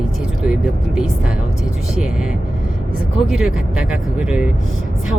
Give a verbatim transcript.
제주도에 몇 군데 있어요, 제주시에. 그래서 거기를 갔다가 그거를 사